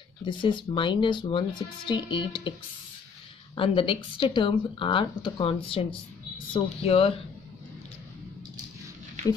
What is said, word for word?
This is minus one hundred sixty-eight x, and the next term are the constants. So here